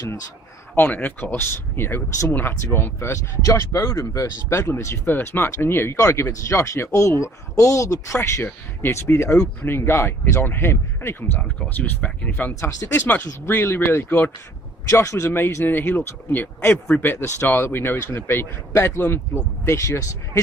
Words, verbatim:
on it. And of course, you know, someone had to go on first. Josh Bowden versus Bedlam is your first match, and you know, you got to give it to Josh. You know, all all the pressure, you know, to be the opening guy is on him, and he comes out. And of course, he was fucking fantastic. This match was really, really good. Josh was amazing in it. He looks, you know, every bit the star that we know he's going to be. Bedlam looked vicious. His